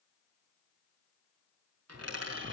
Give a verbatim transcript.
(no speech)